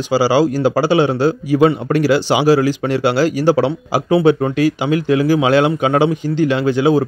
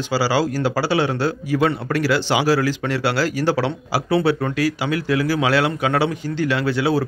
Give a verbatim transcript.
ராவ் இந்த படத்துல இருந்து இவன் அப்படிங்கிற சாங்கை ரிலீஸ் பண்ணியிருக்காங்க. இந்த படம் அக்டோபர் இருபது தமிழ், தெலுங்கு, மலையாளம், கன்னடம், ஹிந்தி லாங்குவேஜ்ல ஒரு